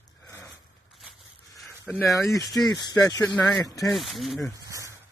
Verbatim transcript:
Now you see such a nice attention.